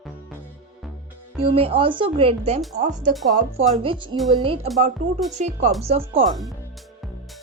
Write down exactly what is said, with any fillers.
You may also grate them off the cob, for which you will need about two to three cobs of corn.